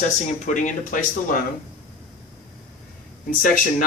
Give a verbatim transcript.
processing and putting into place the loan. In Section